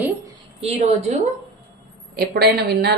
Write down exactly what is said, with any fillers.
ఈ రోజు ఎప్పుడైనా విన్నారా